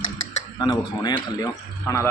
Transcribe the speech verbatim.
ਤੁਹਾਨੂੰ ਵਿਖਾਉਣੇ ਆ ਥੱਲਿਓਂ ਥਾਣਾ ਦਾ